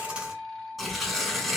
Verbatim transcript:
(no speech)